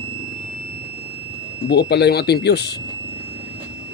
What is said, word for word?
Buo pala yung ating fuse.